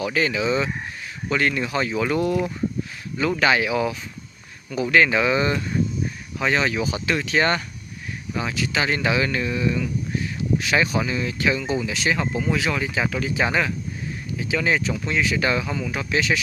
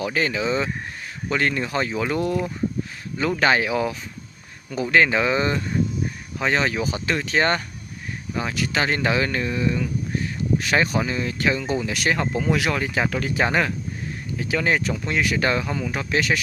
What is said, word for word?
họ đến nữa ô đi nữa họ dùa lú lú đầy ở ngủ đến nữa họ giờ dùa họ tư thia chỉ ta lên nữa nữa sai họ nữa theo ngủ nữa sẽ họ bỏ mua rồi đi trả tôi đi trả nữa cho nên chúng cũng như sẽ đời họ muốn cho bé sẽ